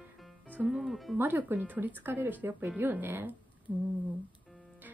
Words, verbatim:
その魔力に取りつかれる人やっぱいるよね。うん。